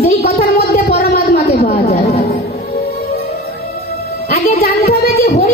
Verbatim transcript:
যেই কথার মধ্যে পরমাত্মাকে পাওয়া যায়। আগে জানতে হবে যে